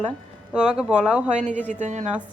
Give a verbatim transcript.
বাবাকে বলাও হয়নি যে চিত্তরঞ্জন আসছে।